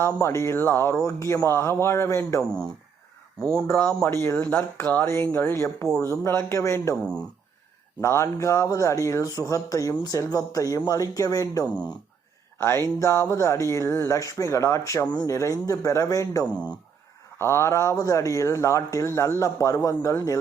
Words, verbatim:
இரண்டாம் அடியில் ஆரோக்கியமாக வாழ வேண்டும். மூன்றாம் அடியில் நற்காரியங்கள் எப்பொழுதும் நடக்க வேண்டும். நான்காவது அடியில் சுகத்தையும் செல்வத்தையும் அளிக்க வேண்டும். ஐந்தாவது அடியில் லக்ஷ்மி கடாட்சம் நிறைந்து பெற வேண்டும். ஆறாவது அடியில் நாட்டில் நல்ல பருவங்கள் நிலை